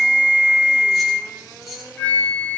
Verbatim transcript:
(no speech)